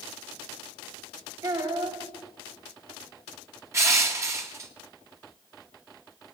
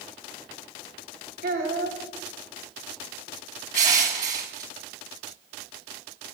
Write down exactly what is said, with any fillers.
two,